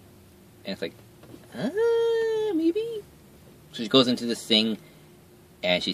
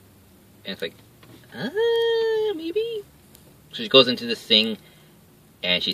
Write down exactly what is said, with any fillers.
And it's like, uh, maybe? So she goes into this thing, and she